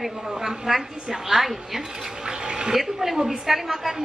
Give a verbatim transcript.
Dari orang Perancis yang lain ya, dia tuh paling hobi sekali makan